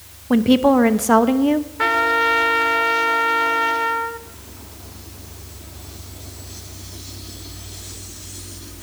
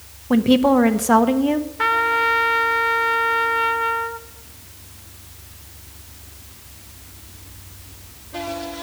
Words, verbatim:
When people are insulting you,